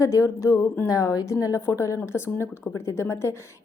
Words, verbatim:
ದೇವ್ರದ್ದು ಇದನ್ನೆಲ್ಲ ಫೋಟೋ ಎಲ್ಲ ನೋಡ್ತಾ ಸುಮ್ಮನೆ ಕೂತ್ಕೊಬಿಡ್ತಿದ್ದೆ. ಮತ್ತು